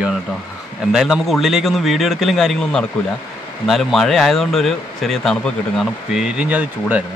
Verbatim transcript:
കേട്ടോ. എന്തായാലും നമുക്ക് ഉള്ളിലേക്കൊന്നും വീഡിയോ എടുക്കലും കാര്യങ്ങളൊന്നും നടക്കില്ല. എന്നാലും മഴ ആയതുകൊണ്ട് ഒരു ചെറിയ തണുപ്പൊക്കെ കിട്ടും. കാരണം പെരിഞ്ചാതി ചൂടായിരുന്നു.